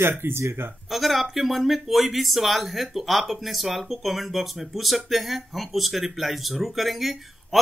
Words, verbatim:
Share कीजिएगा। अगर आपके मन में कोई भी सवाल है तो आप अपने सवाल को कमेंट बॉक्स में पूछ सकते हैं, हम उसका रिप्लाई जरूर करेंगे।